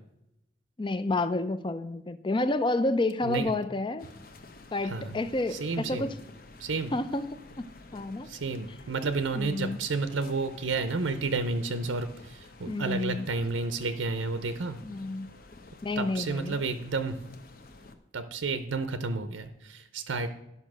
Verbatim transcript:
नहीं, बाबर को फॉलो नहीं करते, मतलब ऑल्दो देखा हुआ नहीं बहुत करते। है, बट हाँ, ऐसे सेम ऐसा सेम कुछ। सेम हाँ ना। सेम मतलब इन्होंने जब हम्म। से मतलब वो किया है ना मल्टी डायमेंशंस और अलग अलग हम्म। टाइमलाइंस लेके आए हैं वो देखा, हम्म। नहीं तब नहीं से भाई। मतलब एकदम तब से एकदम ख़त्म हो गया है। स्टार्ट